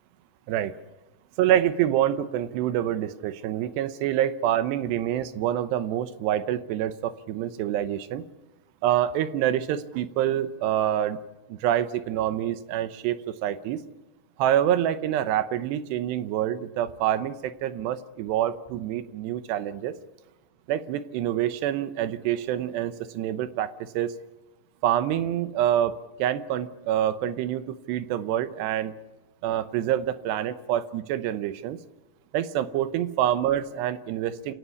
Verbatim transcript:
Right. So, like, if we want to conclude our discussion, we can say, like, farming remains one of the most vital pillars of human civilization. Uh, it nourishes people, uh, drives economies, and shapes societies. However, like in a rapidly changing world, the farming sector must evolve to meet new challenges. Like with innovation, education, and sustainable practices, farming uh, can con- uh, continue to feed the world and uh, preserve the planet for future generations. Like supporting farmers and investing